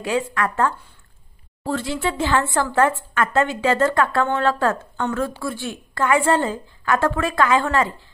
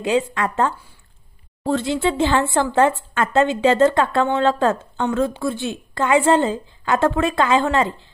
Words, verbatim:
Guess आता गुरुजींचं ध्यान संपताच आता विद्याधर काका म्हणू लागतात, अमृत गुरुजी काय झालंय, आता पुढे काय होणार आहे?